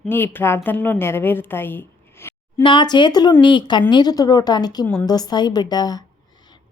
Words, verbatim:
నీ ప్రార్థనలు నెరవేరుతాయి. నా చేతులు నీ కన్నీరు తుడవటానికి ముందొస్తాయి బిడ్డ.